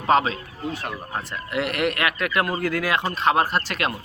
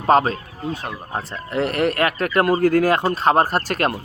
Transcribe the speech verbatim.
পাবে ইনশাআল্লাহ। আচ্ছা, একটা একটা মুরগি দিনে এখন খাবার খাচ্ছে কেমন?